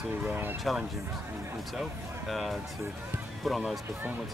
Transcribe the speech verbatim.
to uh, challenge him, himself, uh, to put on those performances.